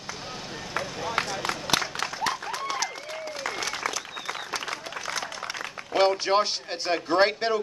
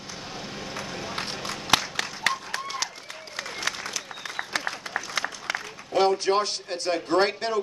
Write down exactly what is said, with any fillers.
Well, Josh, it's a great battle.